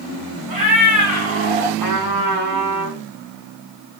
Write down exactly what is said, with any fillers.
(no speech)